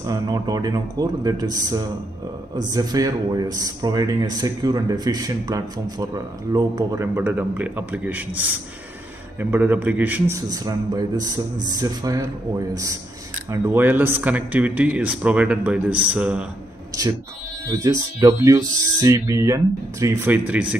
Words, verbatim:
uh, not Arduino core, that is uh, uh, Zephyr O S, providing a secure and efficient platform for uh, low power embedded applications. Embedded applications is run by this uh, Zephyr O S, and wireless connectivity is provided by this uh, chip, which is W C B N three five three six.